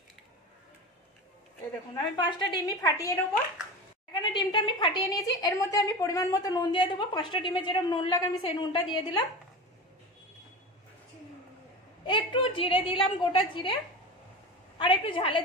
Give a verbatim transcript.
এই দেখুন আমি পাঁচটা ডিমই ফাটিয়ে নেবো। এখানে ডিমটা আমি ফাটিয়ে নিয়েছি, এর মধ্যে আমি পরিমাণ মতো নুন দিয়ে দেবো। পাঁচটা ডিমে যেরকম নুন লাগে আমি সেই নুনটা দিয়ে দিলাম। একটু জিরে দিলাম, গোটা জিরে, আর একটু ঝালে